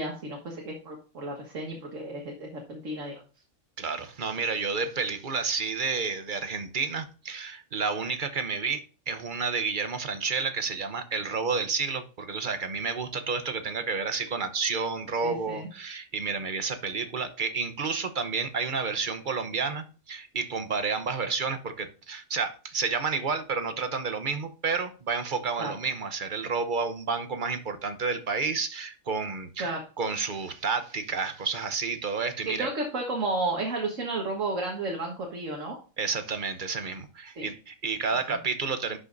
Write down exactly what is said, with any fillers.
si no fuese que es por, por la reseña y porque es, de es de Argentina, digamos. Claro. No, mira, yo de películas así de, de Argentina, la única que me vi es una de Guillermo Francella que se llama El robo del siglo, porque tú sabes que a mí me gusta todo esto que tenga que ver así con acción, Sí, robo, sí. y mira, me vi esa película, que incluso también hay una versión colombiana y comparé ambas versiones, porque, o sea, se llaman igual, pero no tratan de lo mismo, pero va enfocado en lo Claro, mismo, hacer el robo a un banco más importante del país, con, claro. con sus tácticas, cosas así, todo esto, y Que creo mira, que fue como, es alusión al robo grande del Banco Río, ¿no? exactamente ese mismo. Y, Sí, y sí, cada sí. capítulo ter-